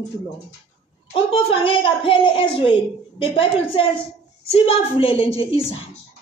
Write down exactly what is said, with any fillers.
Umphofu angeke aphele ezweni. The Bible says sibavulele nje izandla.